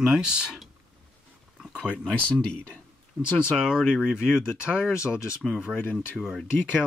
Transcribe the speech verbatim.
Nice. Quite nice indeed. And since I already reviewed the tires, I'll just move right into our decal